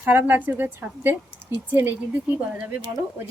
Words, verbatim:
খারাপ লাগছে, ওকে ছাড়তে ইচ্ছে নেই, কিন্তু কি করা যাবে বলো।